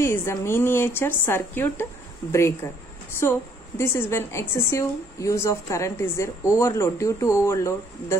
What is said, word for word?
is the miniature circuit breaker. So this is when excessive use of current is there, overload, due to overload the